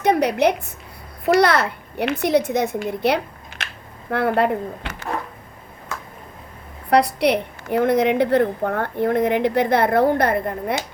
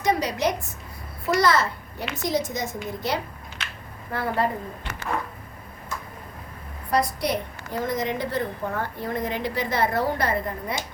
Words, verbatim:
Custom பெப்ளெட்ஸ் ஃபுல்லாக எம்சியில் வச்சு தான் செஞ்சுருக்கேன். வாங்க பேட்டுங்க. ஃபஸ்ட்டு இவனுங்க ரெண்டு பேருக்கு போகலாம். இவனுங்க ரெண்டு பேர் தான் ரவுண்டாக இருக்கானுங்க.